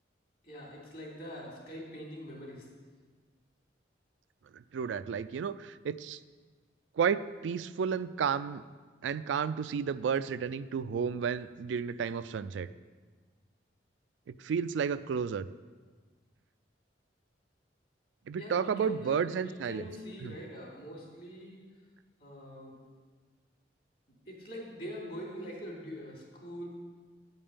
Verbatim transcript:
Yeah, it's like the sky painting memories. True that. Like, you know, it's quite peaceful and calm and calm to see the birds returning to home when during the time of sunset. It feels like a closer. If we Yeah, talk about weekend birds uh, and weekend silence, sleep, hmm, right? Uh, mostly, uh, it's like they are going like a du- uh, school